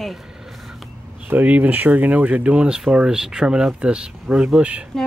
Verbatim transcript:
Hey. So are you even sure you know what you're doing as far as trimming up this rose bush? No.